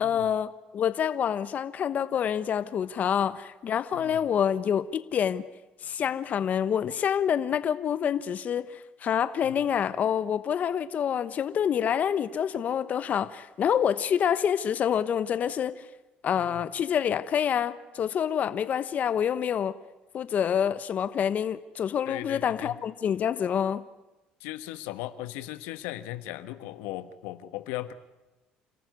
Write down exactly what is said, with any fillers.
呃，我在网上看到过人家吐槽，然后呢，我有一点像他们，我像的那个部分只是哈 planning 啊，哦，我不太会做，全部都你来了，你做什么都好。然后我去到现实生活中，真的是，呃，去这里啊，可以啊，走错路啊，没关系啊，我又没有负责什么 planning，走错路对不是当看对对对，风景这样子咯。就是什么？我其实就像你这样讲，如果我我我不要